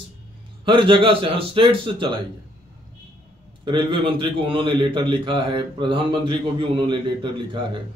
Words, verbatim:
हर जगह से, हर स्टेट से चलाई है। रेलवे मंत्री को उन्होंने लेटर लिखा है, प्रधानमंत्री को भी उन्होंने लेटर लिखा है।